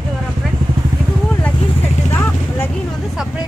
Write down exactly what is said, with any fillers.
வரோம் ஃப்ரெண்ட்ஸ். இதுவும் legging set தான். லெகின் வந்து செப்பரேட்